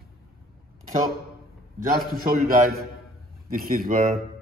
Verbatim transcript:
So just to show you guys, this is where